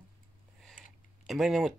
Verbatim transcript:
Anybody know what